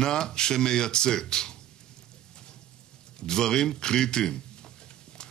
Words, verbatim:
מדינה שמייצאת דברים קריטיים